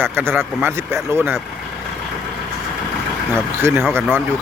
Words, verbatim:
จากกันทะลักประมาณสิบแปดโลนะครับนะครับคืนนี้เขากันนอนอยู่